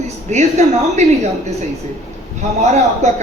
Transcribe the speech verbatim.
इस देश का नाम भी नहीं जानते सही से। हमारा आपका